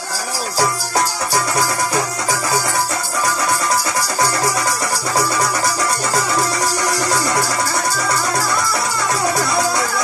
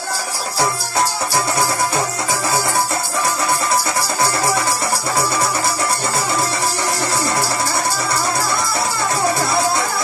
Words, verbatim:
(no speech)